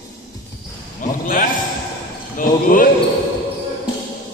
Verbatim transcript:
One last. No good.